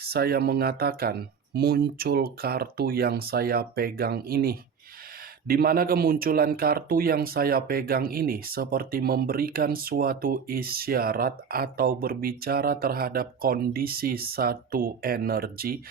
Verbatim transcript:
saya mengatakan, muncul kartu yang saya pegang ini. Di mana kemunculan kartu yang saya pegang ini seperti memberikan suatu isyarat atau berbicara terhadap kondisi satu energi